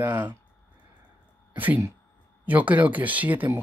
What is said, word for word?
En fin, yo creo que siete mujeres